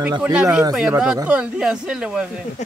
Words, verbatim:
Con la vida para llamar todo el día, así le voy a hacer.